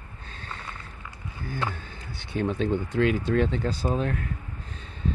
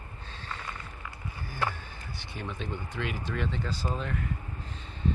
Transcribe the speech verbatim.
Yeah, she came, I think, with a three eighty-three, I think I saw there.